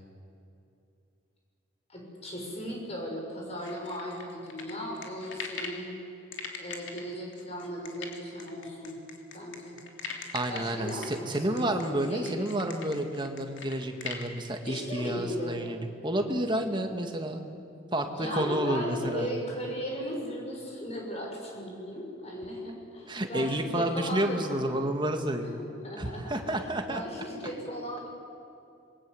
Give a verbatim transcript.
E, kesinlikle öyle. Pazarlama ayrı bir dünya. Bu senin e, gelecek planlarında düşen olsun bence. Aynen aynen. Se- senin var mı böyle? Senin var mı böyle planların, gelecek planların mesela iş dünyasına yönelik? Olabilir aynen mesela. Farklı konu Yani olur ben mesela. e, kariyerimin zirvesinde bıraktım diyeyim. Hani Evlilik falan düşünüyor musun o üniversiteyi zaman? Onları söyle. ya şirketi olan